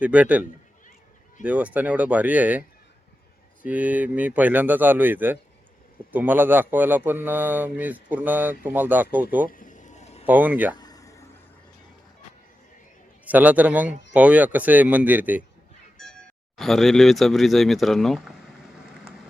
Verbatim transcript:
ते भेटेल. देवस्थान एवढं भारी आहे की मी पहिल्यांदाच आलो इथं. तुम्हाला दाखवायला पण मी पूर्ण तुम्हाला दाखवतो, पाहून घ्या. चला तर मग पाहूया कसं आहे मंदिर ते. हा रेल्वेचा ब्रिज आहे मित्रांनो.